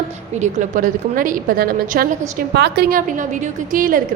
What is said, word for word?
வீடியோக்குள்ளே போகிறதுக்கு முன்னாடி இப்போ தான் நம்ம சேனலை ஃபஸ்ட் டைம் பார்க்குறீங்க அப்படின்னா வீடியோக்கு கீழே இருக்கிற